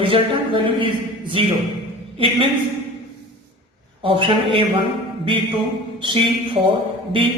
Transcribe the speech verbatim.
resultant value is zero. It means option A one, B two, C four, D